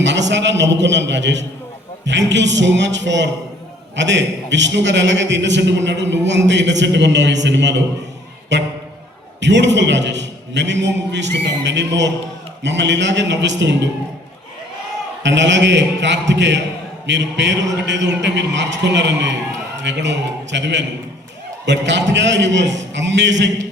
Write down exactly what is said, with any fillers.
మనసారా నవ్వుకున్నాను Rajesh. Thank you so much for. అదే విష్ణు గారు ఎలాగైతే ఇన్నసెంట్గా ఉన్నాడు, నువ్వు అంతా ఇన్నసెంట్గా ఉన్నావు ఈ సినిమాలో. But beautiful Rajesh. Many more movies to come, many more. మమ్మల్ని ఇలాగే నవ్విస్తూ ఉండు. అండ్ అలాగే కార్తికేయ, మీరు పేరు ఒకటేదో ఉంటే మీరు మార్చుకున్నారని నేను ఎక్కడో చదివాను. But Karthikeya, he was amazing.